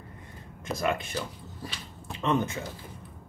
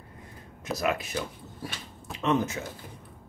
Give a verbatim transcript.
Jazaki Show on the Trev.